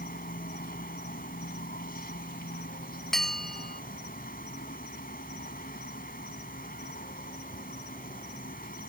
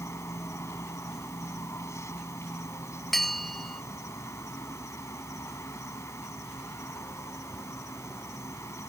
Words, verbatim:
(no speech)